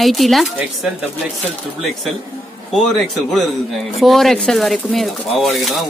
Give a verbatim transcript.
நைட்டில XL, double XL, triple XL, four XL கூட இருக்குங்க. Four XL வரைக்குமே இருக்கு. பாவாடைக்கு தான்